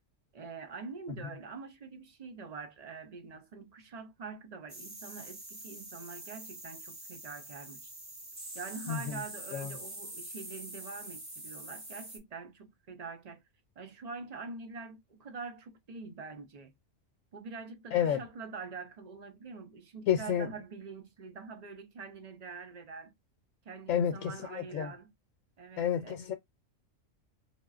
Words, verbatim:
Ee, Hı annem de hı. öyle ama şöyle bir şey de var e, biraz hani kuşak farkı da var. İnsanlar eskiki insanlar gerçekten çok fedakarmış. Yani Hı hı. hala da öyle Doğru. o şeylerini devam ettiriyorlar. Gerçekten çok fedakar. Yani şu anki anneler o kadar çok değil bence. Bu birazcık da Evet. kuşakla da alakalı olabilir mi? Şimdikiler daha Kesin. bilinçli, daha böyle kendine değer veren, kendine Evet, zaman kesinlikle. ayıran. Evet, Evet, evet. kesin.